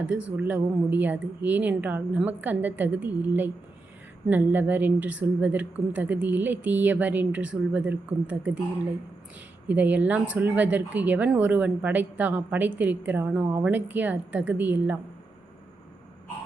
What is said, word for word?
அது சொல்லவும் முடியாது. ஏனென்றால் நமக்கு அந்த தகுதி இல்லை. நல்லவர் என்று சொல்வதற்கும் தகுதி இல்லை, தீயவர் என்று சொல்வதற்கும் தகுதி இல்லை. இதையெல்லாம் சொல்வதற்கு எவன் ஒருவன் படைத்தா படைத்திருக்கிறானோ அவனுக்கே அத்தகுதி எல்லாம்.